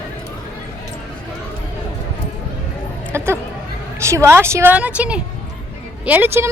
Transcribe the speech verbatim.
ಶಿವ ಶಿವ ಅನ್ನೋ ಚಿನ್ನಿ ಹೇಳು ಚಿನ್ನ